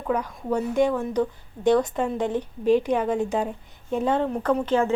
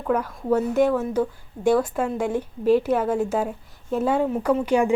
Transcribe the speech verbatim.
ಕೂಡ ಒಂದೇ ಒಂದು ದೇವಸ್ಥಾನದಲ್ಲಿ ಭೇಟಿಯಾಗಲಿದ್ದಾರೆ. ಎಲ್ಲರೂ ಮುಖಾಮುಖಿಯಾದರೆ